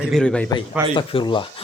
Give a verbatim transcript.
বেরোই ভাই ভাই আস্তাগফিরুল্লাহ।